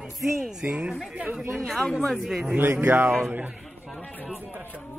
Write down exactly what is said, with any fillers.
Sim. Sim. Eu vim algumas vezes. Legal.